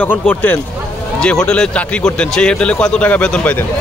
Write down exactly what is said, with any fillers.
যখন করতেন যে হোটেলে চাকরি করতেন সেই হোটেলে কত টাকা বেতন পাইতেন?